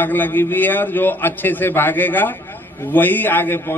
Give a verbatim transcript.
आग लगी हुई है और जो अच्छे से भागेगा वही आगे पहुंच